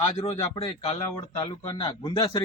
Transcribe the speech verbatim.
આજ રોજ આપણે કાલાવડ તાલુકાના ગુંદાસરી